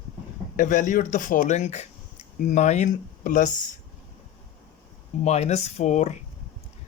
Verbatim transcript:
evaluate the following: nine plus minus four